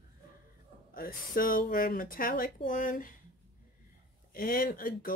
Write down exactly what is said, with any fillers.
a silver metallic one, and a gold.